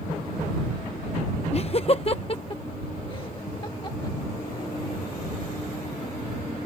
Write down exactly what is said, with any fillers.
(no speech)